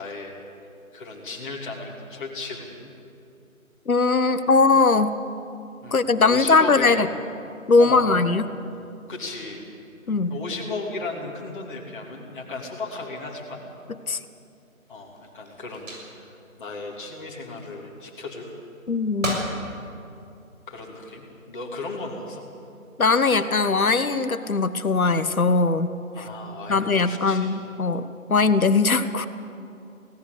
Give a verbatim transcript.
그런 진열장을 설치해놓는 음, 어. 그러니까 음, 남자들의 로망 아니에요? 어, 그치. 응. 오십억이라는 큰 돈에 비하면 약간 소박하긴 하지만, 그치. 어, 약간 그런 나의 취미 생활을 시켜줄 음. 그런 느낌? 너 그런 건 없어? 나는 약간 와인 같은 거 좋아해서, 아, 나도 약간, 어, 와인 냉장고.